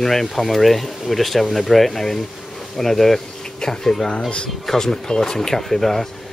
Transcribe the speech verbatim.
We're in Pommery, we're just having a break now in one of the cafe bars, Cosmopolitan Cafe Bar.